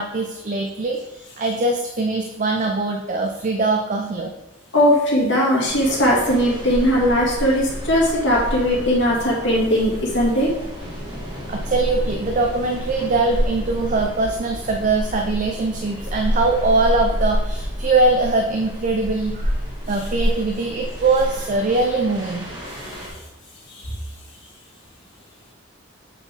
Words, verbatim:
Artist lately. I just finished one about uh, Frida Kahlo. Oh, Frida, she's fascinating. Her life story is just captivating as her painting, isn't it? Absolutely. The documentary delved into her personal struggles, her relationships, and how all of the fueled her incredible uh, creativity. It was uh, really moving.